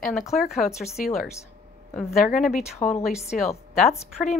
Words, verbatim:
And the clear coats are sealers. They're going to be totally sealed. That's pretty